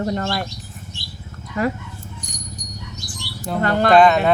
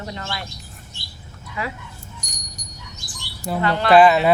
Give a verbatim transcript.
เพิ่นเอาไว้ฮะน้องบ่กล้านะ